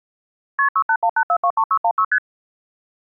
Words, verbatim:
(no speech)